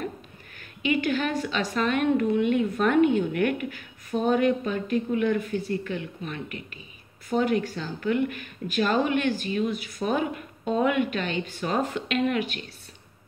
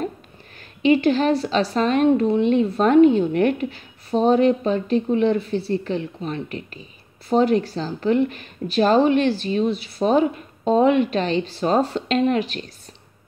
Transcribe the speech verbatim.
it has assigned only one unit for a particular physical quantity. For example, joule is used for all types of energies.